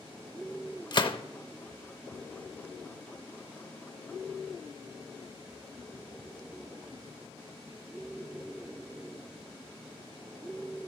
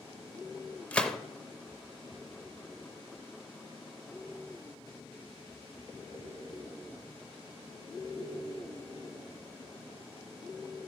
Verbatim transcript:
(no speech)